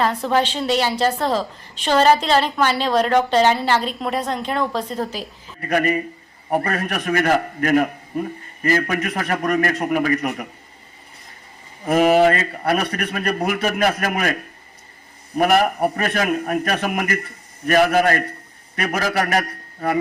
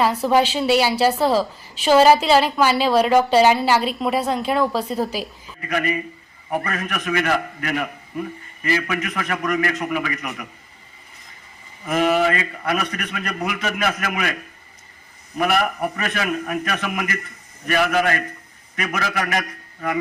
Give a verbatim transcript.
सुभाष शिंदे यांच्यासह शहरातील अनेक मान्यवर, डॉक्टर आणि नागरिक मोठ्या संख्येने उपस्थित होते. ठिकाणी ऑपरेशनच्या सुविधा देणं हे पंचवीस वर्षापूर्वी मी एक स्वप्न बघितलं होतं. एक अनस्थेटिस्ट म्हणजे भूलतज्ञ असल्यामुळे मला ऑपरेशन आणि त्या संबंधित जे आजार आहेत ते बरं करण्यात